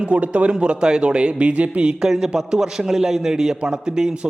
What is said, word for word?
കൊടുത്തവരും പുറത്തായതോടെ B J P ഇക്കഴിഞ്ഞ പത്ത് വർഷങ്ങളിലായി നേടിയ പണത്തിന്റെയും